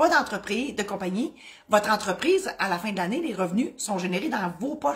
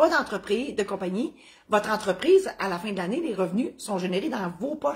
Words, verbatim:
pas d'entreprise, de compagnie, votre entreprise, à la fin de l'année, les revenus sont générés dans vos poches.